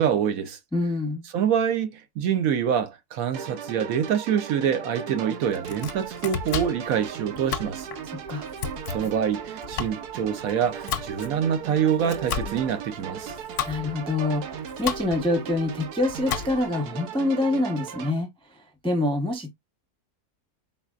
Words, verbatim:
が多いです。うん。その場合、人類は観察やデータ収集で相手の意図や伝達方法を理解しようとします。そっか。その場合、慎重さや柔軟な対応が大切になってきます。なるほど。未知の状況に適応する力が本当に大事なんですね。でも、もし